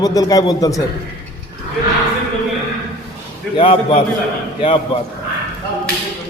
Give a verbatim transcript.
बद्दल काय बोलताल साहेब? क्या बात, क्या बात.